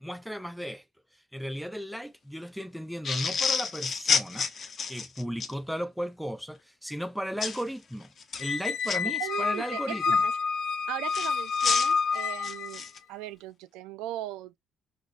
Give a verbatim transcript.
muéstrame más de esto. En realidad el like yo lo estoy entendiendo no para la persona que publicó tal o cual cosa, sino para el algoritmo. El like para mí es para el algoritmo. Ahora que lo mencionas, eh, a ver, yo, yo tengo